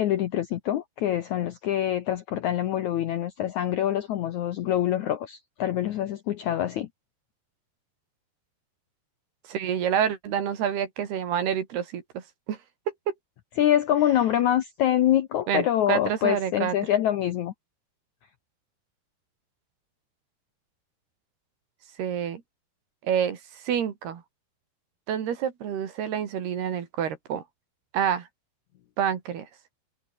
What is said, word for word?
el eritrocito, que son los que transportan la hemoglobina en nuestra sangre o los famosos glóbulos rojos. Tal vez los has escuchado así. Sí, yo la verdad no sabía que se llamaban eritrocitos. Sí, es como un nombre más técnico, Bueno, pero cuatro pues sobre en cuatro. esencia es lo mismo. Sí. Eh, cinco. ¿Dónde se produce la insulina en el cuerpo? A. Páncreas.